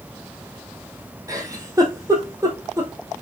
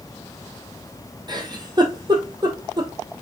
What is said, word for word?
(no speech)